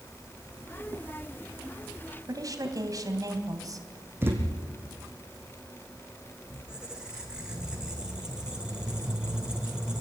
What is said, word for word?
British Legation, Naples.